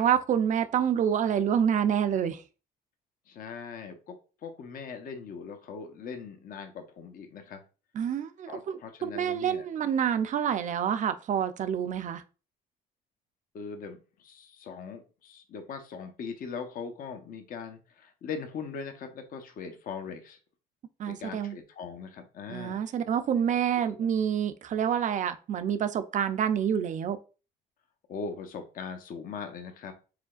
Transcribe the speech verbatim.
ว่าคุณแม่ต้องรู้อะไรล่วงหน้าแน่เลย ใช่ก็เพราะคุณแม่เล่นอยู่แล้วเขาเล่นนานกว่าผมอีกนะครับอาเพราะคุณเพราะฉะคุณแม่เล่นนั้นแล้วเนี่ยมานานเท่าไรแล้วอะค่ะพอจะรู้ไหมคะเออแบบสองสแบบว่าสองปีที่แล้วเขาก็มีการเล่นหุ้นด้วยนะครับแล้วก็เทรด Forex อาแสดงเป็นการเทรดทองนะครับอาอาแสดงว่าคุณแม่มีเขาเรียกว่าอะไรอะเหมือนมีประสบการณ์ด้านนี้อยู่แล้วโอ้ประสบการณ์สูงมากเลยนะครับ